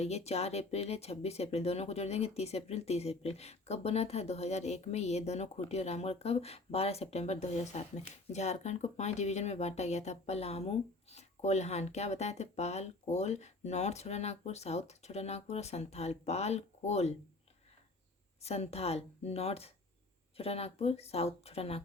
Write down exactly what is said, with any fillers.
ये चार अप्रैल है, छब्बीस अप्रैल, दोनों को जोड़ देंगे तीस अप्रैल तीस अप्रैल। कब बना था? दो हज़ार एक में। ये दोनों खूंटी और रामगढ़ कब? बारह सितंबर दो हज़ार सात में। झारखंड को पांच डिवीजन में बांटा गया था। पलामू, कोल्हान, क्या बताए थे? पाल, कोल, नॉर्थ छोटा नागपुर, साउथ छोटा नागपुर और संथाल। पाल, कोल, संथाल, नॉर्थ छोटा नागपुर, साउथ छोटा नागपुर।